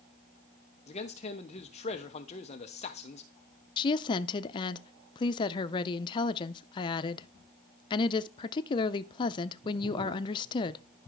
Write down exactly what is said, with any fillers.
against him and his treasure hunters and assassins. She assented, and, pleased at her ready intelligence, I added, and it is particularly pleasant when you are understood.